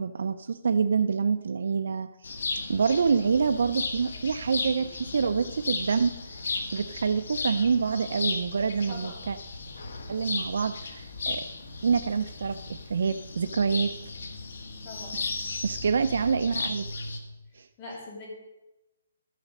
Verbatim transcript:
بابقى مبسوطة جدًا بلمة العيلة، برضه العيلة برضه فيها فيها حاجة كده تحسي رابطة الدم بتخلّيكم فاهمين بعض أوي، مجرد لمّا بنتكلم مع بعض آآ لينا كلام مشترك، إفيهات، ذكريات، طبعًا. مش كده؟ أنتِ عاملة إيه مع أهلِك؟ لأ صدقي